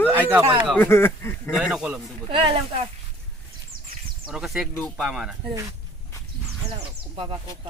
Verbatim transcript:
ऐका ऐका गय नको लमतो ए लमका और का सेक दो पा मारा हेलो बाबा को